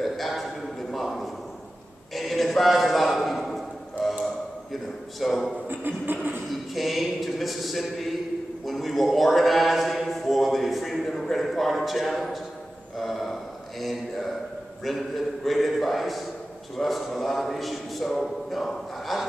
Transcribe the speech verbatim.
that absolutely marvelous. And it advised a lot of people, uh, you know. So he came to Mississippi when we were organizing for the Freedom Democratic Party Challenge, uh, and uh, rendered great advice to us on a lot of issues. So, no, I,